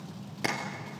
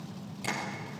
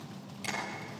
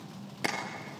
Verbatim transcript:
(no speech)